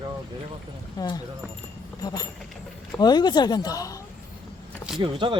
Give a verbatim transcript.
내려갈 때는 어. 내려놔봐. 봐봐. 어이구 잘 간다. 이게 의자가